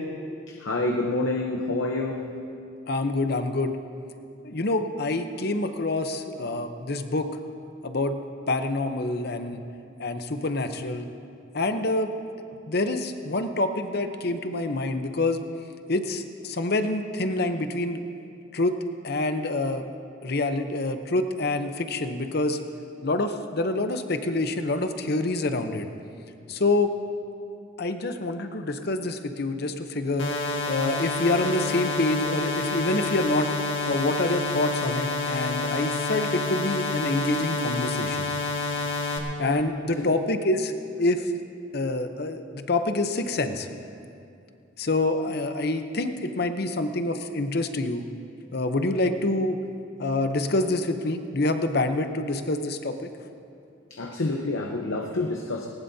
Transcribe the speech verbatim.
Hi, good morning. How are you? I'm good, I'm good. You know, I came across uh, this book about paranormal and, and supernatural, and uh, there is one topic that came to my mind because it's somewhere in thin line between truth and uh, reality, uh, truth and fiction. Because lot of there are a lot of speculation, lot of theories around it. So I just wanted to discuss this with you just to figure uh, if we are on the same page, or if, even if we are not, uh, what are your thoughts on it? And I felt it could be an engaging conversation. And the topic is if uh, uh, the topic is sixth sense. So uh, I think it might be something of interest to you. Uh, would you like to uh, discuss this with me? Do you have the bandwidth to discuss this topic? Absolutely, I would love to discuss